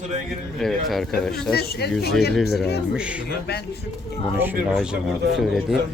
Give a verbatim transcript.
Evet arkadaşlar, yüz elli liraymış. Bunu şimdi Aycan abi söyledi.